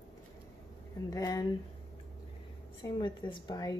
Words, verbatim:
And then same with this Bayou